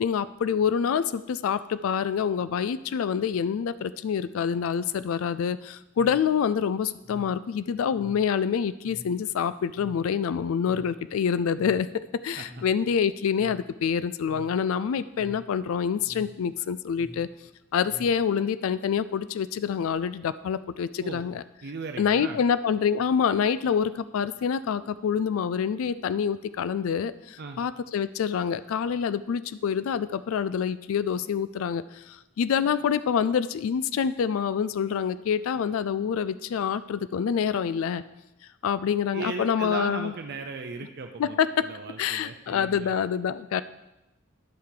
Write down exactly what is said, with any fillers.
நீங்க அப்படி ஒரு நாள் சுட்டு சாப்பிட்டு பாருங்க. உங்க வயிற்றுல வந்து எந்த பிரச்சனையும் இருக்காது. இந்த அல்சர் வராது. குடலும் வந்து ரொம்ப சுத்தமா இருக்கும். இதுதான் உண்மையாலுமே இட்லி செஞ்சு சாப்பிடுற முறை நம்ம முன்னோர்கள் கிட்ட இருந்தது. வெந்தய இட்லின்னே அதுக்கு பேருன்னு சொல்லுவாங்க. ஆனா நம்ம இப்ப என்ன பண்றோம், இன்ஸ்டன்ட் மிக்ஸ்ன்னு சொல்லிட்டு, அரிசிய, உளுந்தையும் தனித்தனியா பொடிச்சு வச்சுக்கிறாங்க. ஆல்ரெடி டப்பால போட்டு ஓ! வச்சுக்கிறாங்க. இது வேறைங்களா? நைட் என்ன பண்றீங்க ஆமா. நைட்ல ஒரு கப் அரிசினா, கால் கப் உளுந்து மாவு ரெண்டையும் தண்ணி ஊத்தி கலந்து ஆ. பாத்திரத்துல வச்சுர்றாங்க. காலையில அது புளிச்சு போயிருது. அதுக்கப்புறம் அதுல இட்லியோ, தோசையோ ஊத்துறாங்க. இதெல்லாம் கூட இப்ப வந்துருச்சு. இன்ஸ்டன்ட் மாவுன்னு சொல்றாங்க. கேட்டா வந்து அத ஊற வச்சு ஆட்டுறதுக்கு வந்து நேரம் இல்ல. அப்படிங்கிறாங்க. அப்ப நம்ம எதுக்கு தான் நமக்கு நேரம் இருக்கு அப்போ மொத்தத்துல வாழ்க்கையில இல்லைங்களா? அதுதான், அதுதான். க